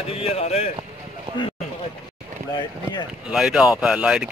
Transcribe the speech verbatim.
light नहीं है, light of है, लाइट